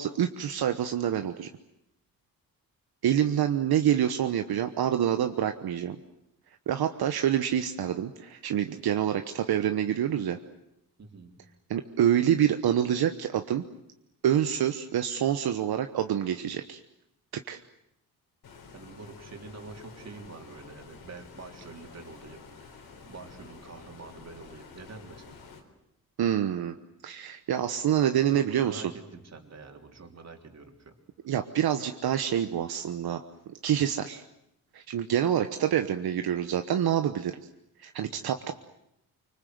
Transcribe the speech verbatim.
üç yüz sayfasında ben olacağım. Elimden ne geliyorsa onu yapacağım. Ardına da bırakmayacağım. Ve hatta şöyle bir şey isterdim. Şimdi genel olarak kitap evrenine giriyoruz ya. Hı hı. Yani öyle bir anılacak ki adım, ön söz ve son söz olarak adım geçecek. Tık. Yani bu senin ama çok şeyin var böyle yani. Ben başrolü ben olayım. Başrolün kahramanı ben olayım. Neden mesela? Hmm. Ya aslında nedeni ne biliyor Merak musun? ettim sen de yani. Bunu çok merak ediyorum şu an. Ya birazcık daha şey bu aslında. Kişisel. Şimdi genel olarak kitap evrenine giriyoruz zaten. Ne yapabilirim? Hani kitapta